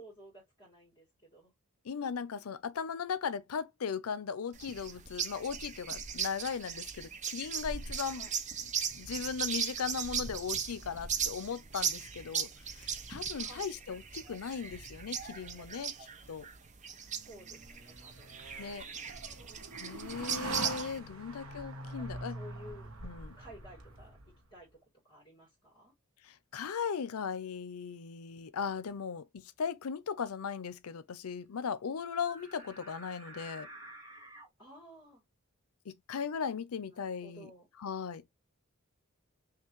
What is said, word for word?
想像がつかないんですけど。今なんかその頭の中でパッて浮かんだ大きい動物、まあ大きいっていうか長いなんですけど、キリンが一番自分の身近なもので大きいかなって思ったんですけど、多分大して大きくないんですよね、キリンもね、きっと。そうですね、多分。ね。えー、どんだけ大きいんだ。え、そういう海外とか行きたいとことかありますか？海外、あーでも行きたい国とかじゃないんですけど、私まだオーロラを見たことがないので、ああ、一回ぐらい見てみなるほたい。ど。はい。